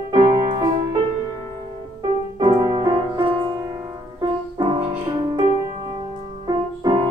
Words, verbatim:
(no speech)